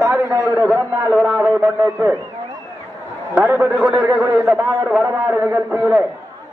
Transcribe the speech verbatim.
சாதிகளுடைய பிறந்தநாள் விழாவை முன்னிட்டு நடைபெற்றுக் கொண்டிருக்கக்கூடிய இந்த மாவட்ட வடமாடு நிகழ்ச்சியிலே